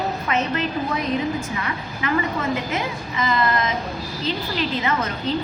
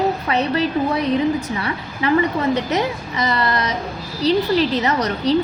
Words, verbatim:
Five by டூவாக இருந்துச்சுன்னா நம்மளுக்கு வந்துட்டு இன்ஃபினிட்டி தான் வரும்.